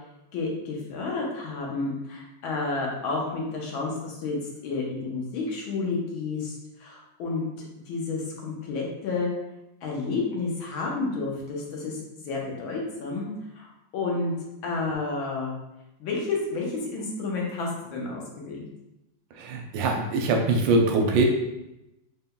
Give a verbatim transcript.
ge gefördert haben, äh, auch mit der Chance, dass du jetzt, äh, in die Musikschule gehst und dieses komplette Erlebnis haben durftest. Das ist sehr bedeutsam. Und, äh, welches welches Instrument hast du denn ausgewählt? Ja, ich habe mich für Trompete